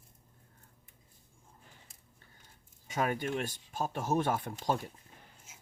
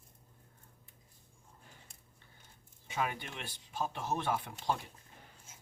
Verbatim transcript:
trying to do is pop the hose off and plug it.